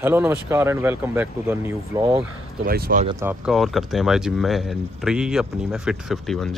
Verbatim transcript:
Hello नमस्कार and welcome back to the new vlog. तो भाई स्वागत है आपका और करते हैं भाई जिम में एंट्री अपनी में फिट फिफ्टी वन